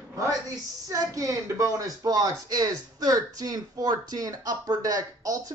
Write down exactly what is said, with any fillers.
All right, the second bonus box is thirteen fourteen Upper Deck Ultimate.